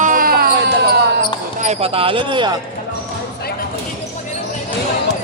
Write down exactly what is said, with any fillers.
Dalawa. Ay, patalo niya.